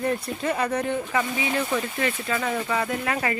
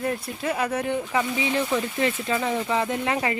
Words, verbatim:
വെച്ചിട്ട് അതൊരു കമ്പിയിൽ കൊരുത്ത് വെച്ചിട്ടാണ് അത്. അപ്പോൾ അതെല്ലാം കഴി